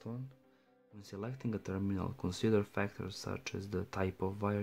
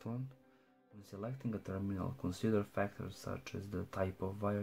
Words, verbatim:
one. When selecting a terminal, consider factors such as the type of wire